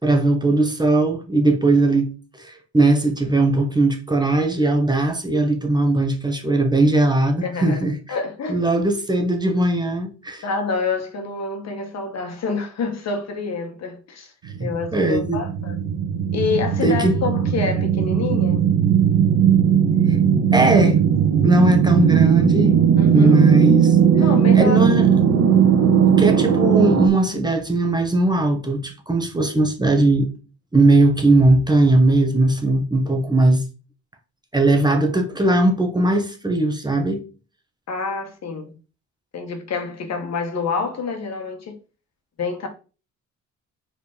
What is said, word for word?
para ver o pôr do sol e depois ali, né, se tiver um pouquinho de coragem e audácia, ir ali tomar um banho de cachoeira bem gelado, logo cedo de manhã. Ah, não, eu acho que eu não não tenho essa audácia não, eu sou frienta. Eu acho que eu vou passar. E a Tem cidade que como que é, pequenininha? É, não é tão grande, Uhum. mas Não, é melhor. numa que é tipo um- uma cidadezinha mais no alto, tipo como se fosse uma cidade meio que em montanha mesmo, assim, um pouco mais elevada, tanto que lá é um pouco mais frio, sabe? Ah, sim, entendi, porque fica mais no alto, né, geralmente venta